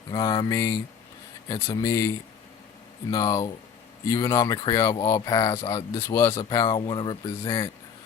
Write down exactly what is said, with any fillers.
You know what I mean? And to me, you know, even though I'm the creator of all paths, I, this was a path I want to represent.